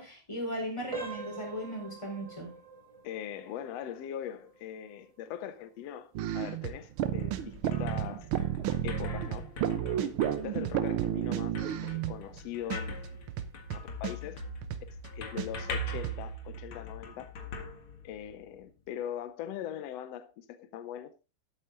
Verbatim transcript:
Igual y me recomiendas algo y me gusta mucho. Eh, bueno, dale, sí, obvio. Eh, de rock argentino, a ver, tenés eh, distintas épocas, ¿no? Desde el rock argentino más conocido en otros países es el de los ochenta, ochenta, noventa. Eh, pero actualmente también hay bandas quizás que están buenas.